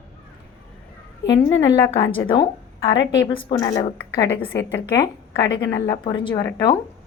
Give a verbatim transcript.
எண்ணெய் நல்லா காஞ்சதும் அரை டேபிள் ஸ்பூன் அளவுக்கு கடுகு சேர்த்துருக்கேன். கடுகு நல்லா பொரிஞ்சு வரட்டும்.